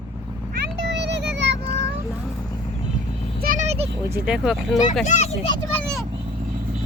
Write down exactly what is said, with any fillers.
ওই যে দেখো একটা নৌকা আসছে।